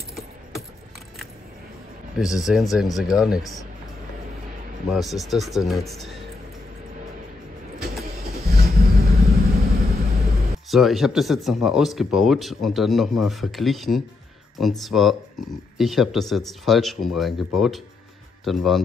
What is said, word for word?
Wie Sie sehen, sehen Sie gar nichts. Was ist das denn jetzt? So, ich habe das jetzt nochmal ausgebaut und dann nochmal verglichen. Und zwar, ich habe das jetzt falsch rum reingebaut. Dann waren